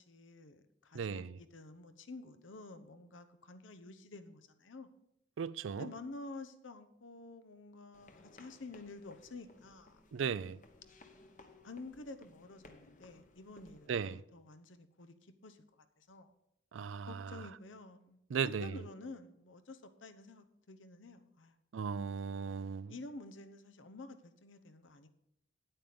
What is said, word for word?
사실 네. 가족이든 뭐 친구든 뭔가 그 관계가 유지되는 거잖아요. 근데 그렇죠. 만나지도 않고 뭔가 같이 할 수 있는 일도 없으니까 네. 안 그래도 멀어졌는데 이번 일로 네. 더 완전히 골이 깊어질 것 같아서 아. 걱정이고요. 네네. 한편으로는 '뭐 어쩔 수 없다.' 이런 생각도 들기는 해요. '아유 뭐 어. 이런 문제는 사실 엄마가 결정해야 되는 거 아닐까.'